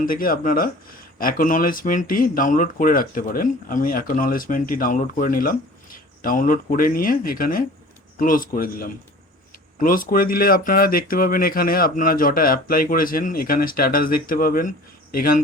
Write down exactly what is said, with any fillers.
থেকে আপনারা অ্যাকনলেজমেন্টটি ডাউনলোড করে রাখতে পারেন। আমি অ্যাকনলেজমেন্টটি ডাউনলোড করে নিলাম। ডাউনলোড করে নিয়ে এখানে ক্লোজ করে দিলাম। ক্লোজ করে দিলে আপনারা দেখতে পাবেন এখানে আপনারা যটা অ্যাপ্লাই করেছেন এখানে স্ট্যাটাস দেখতে পাবেন। এখান